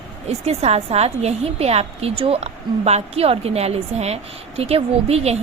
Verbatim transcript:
इसके साथ साथ यहीं पे आपकी जो बाकी ऑर्गेनेल्स हैं, ठीक है, वो भी यहीं